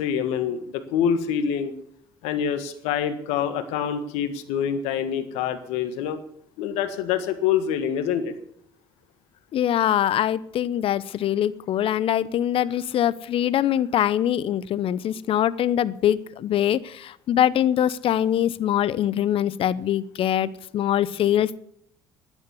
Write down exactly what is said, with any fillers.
I mean, the cool feeling, and your Stripe co- account keeps doing tiny cartwheels. You know, I mean, that's a, that's a cool feeling, isn't it? Yeah, I think that's really cool. And I think that is a freedom in tiny increments. It's not in the big way, but in those tiny small increments that we get, small sales